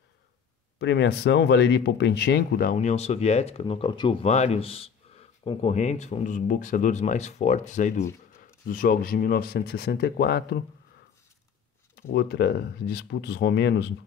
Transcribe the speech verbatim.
Premiação, Valery Popenchenko, da União Soviética, nocauteou vários concorrentes, foi um dos boxeadores mais fortes aí do, dos Jogos de mil novecentos e sessenta e quatro. Outras disputas, romenos